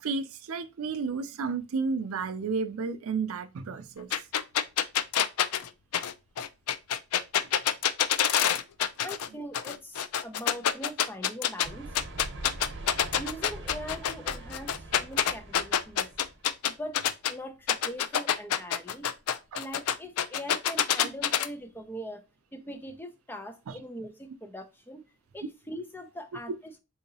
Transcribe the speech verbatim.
feels like we lose something valuable in that process. I think it's about you know finding a balance, using A I to enhance human capabilities, but not replacing entirely. Like if A I can handle the recogni- repetitive tasks in music production, it frees up the artist